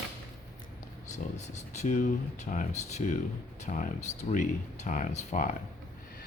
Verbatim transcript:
So this is two times two times three times five.